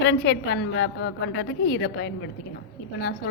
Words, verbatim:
Differentiate பண்ண பண்ணுறதுக்கு இதை பயன்படுத்திக்கணும். இப்போ நான் சொல்